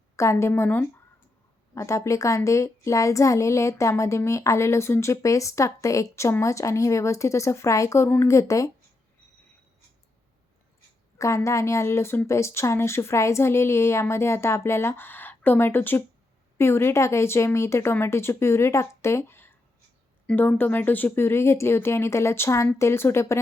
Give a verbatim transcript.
कांदे म्हणून. आता आपले कांदे लाल झालेले आहेत. त्यामध्ये मी आले लसूणची पेस्ट टाकते एक चम्मच आणि हे व्यवस्थित असं फ्राय करून घेते. कांदा आणि आले लसूण पेस्ट छान अशी फ्राय झालेली आहे. यामध्ये आता आपल्याला टोमॅटोची प्युरी टाकायची आहे. मी इथे टोमॅटोची प्युरी टाकते. दोन टोमॅटोची प्युरी घेतली होती आणि त्याला छान तेल सुटेपर्यंत